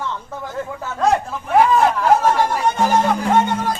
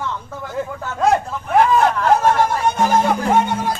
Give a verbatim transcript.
அந்த வகை போட்டு